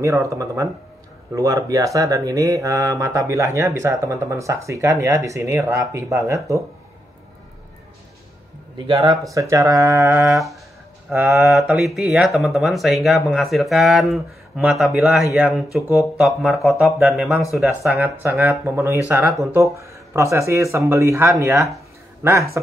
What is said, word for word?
mirror teman-teman, luar biasa. Dan ini uh, mata bilahnya bisa teman-teman saksikan ya, di sini rapih banget tuh, digarap secara uh, teliti ya teman-teman, sehingga menghasilkan mata bilah yang cukup top markotop dan memang sudah sangat-sangat memenuhi syarat untuk prosesi sembelihan ya. Nah,